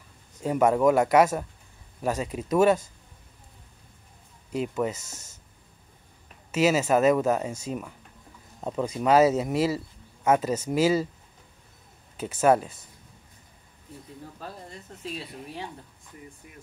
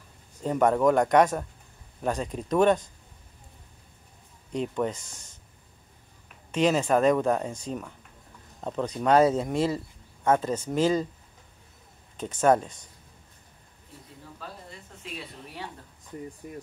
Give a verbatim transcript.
embargó la casa, las escrituras, y pues tiene esa deuda encima, aproximadamente de diez mil a tres mil quetzales. Y si no paga eso sigue subiendo. Sí, sí.